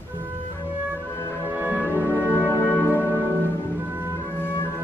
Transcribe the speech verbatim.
(no speech)